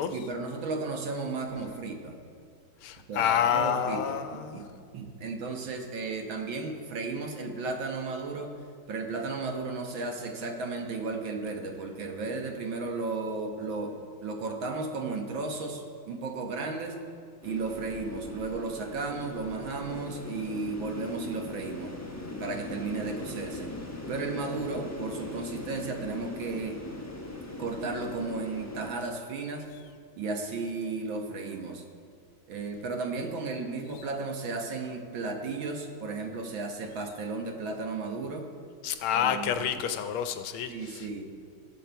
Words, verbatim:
Sí, pero nosotros lo conocemos más como frito. Ah. Entonces, eh, también freímos el plátano maduro, pero el plátano maduro no se hace exactamente igual que el verde, porque el verde primero lo, lo, lo cortamos como en trozos un poco grandes y lo freímos. Luego lo sacamos, lo majamos y volvemos y lo freímos para que termine de cocerse. Pero el maduro, por su consistencia, tenemos que cortarlo como en tajadas finas y así lo freímos. Eh, pero también con el mismo plátano se hacen platillos, por ejemplo se hace pastelón de plátano maduro. Ah, qué rico, es sabroso, sí. Sí, sí.